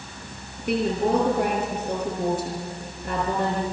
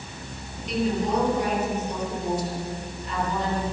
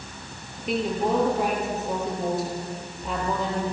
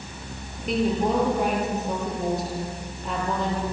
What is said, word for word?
Feed them boiled or grained and salted water. Add one onion